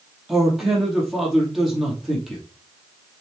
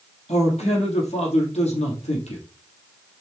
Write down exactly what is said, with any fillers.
Our Canada Father does not think it.